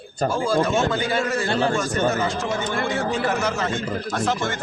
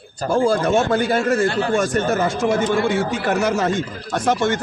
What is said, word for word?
भाऊ, जबाब मलिकांकडे नेतृत्व असेल तर राष्ट्रवादी बरोबर युती करणार नाही असा पवित्र